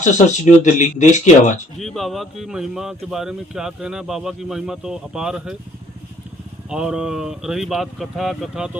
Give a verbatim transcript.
Cersei news Delhi, देश की आवाज। जी, बाबा की महिमा के बारे में क्या कहना है। बाबा की महिमा तो अपार है। और रही बात कथा कथा तो